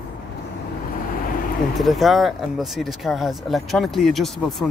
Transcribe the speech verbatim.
into the car, and we'll see this car has electronically adjustable front